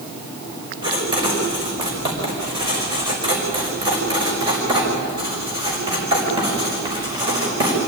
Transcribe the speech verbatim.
(no speech)